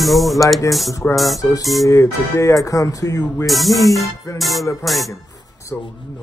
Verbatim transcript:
You know, like and subscribe. So shit, today I come to you with me finna do a little pranking. So, you know.